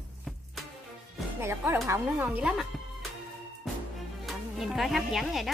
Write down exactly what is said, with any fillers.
Này là có đậu phộng nữa ngon dữ lắm ạ. À. Nhìn coi hấp dẫn vậy đó.